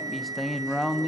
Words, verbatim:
be staying around